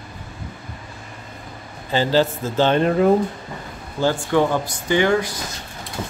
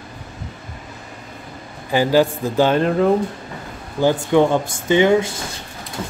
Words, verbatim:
And that's the dining room. Let's go upstairs.